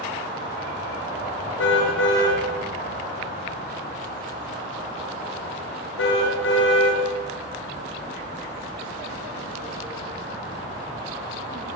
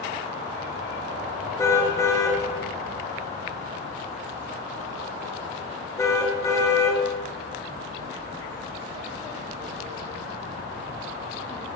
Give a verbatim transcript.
(no speech)